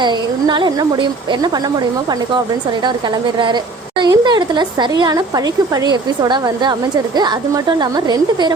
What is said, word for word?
உன்னால என்ன முடியும் என்ன பண்ண முடியுமோ பண்ணிக்கோ அப்படின்னு சொல்லிட்டு அவர் கிளம்பிடுறாரு. இந்த இடத்துல சரியான பழிக்கு பழி எபிசோடா வந்து அமைஞ்சிருக்கு. அது மட்டும் இல்லாம ரெண்டு பேரும்